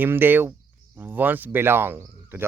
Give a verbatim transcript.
Himdev once belonged to the